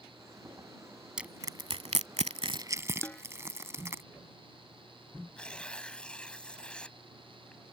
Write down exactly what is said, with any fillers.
(no speech)